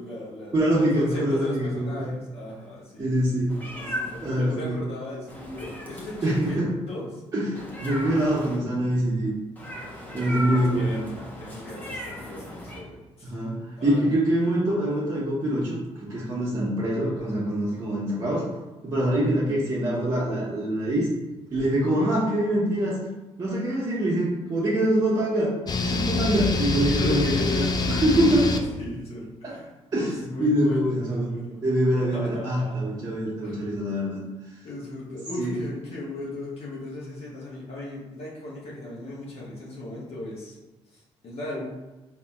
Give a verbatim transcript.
Una lógica, una personajes, ajá, sí. Sí, sí, sí. Ah, No me sí. acordaba de eso. Eso es en John Wick dos. Yo me he dado con esa análisis y es muy Tengo que bueno. verla, tengo que verla, esta película está muy chévere. Ajá. Y y creo que hay un momento, hay un momento de Copil ocho, creo que es cuando están presos, o sea, cuando están como encerrados, y para salir empieza que extiende harto la, la, la nariz, y le dice como, ah, qué mentiras, no sé qué decir, le dice, como te quedas una tanga, una tanga, y yo le digo que Sí, eso es muy y de nuevo, bueno, eso, esa de mi vera, mi vera, ah, da mucha, da mucha risa, la verdad. Es verdad. Uf, qué, Sí, qué bueno, qué buenas las escenas. A mí, a mí, la icónica que también me dio mucha risa en su momento es, es la de